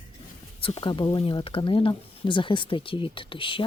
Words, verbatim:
Цупка балоніва тканина захистить від дощу.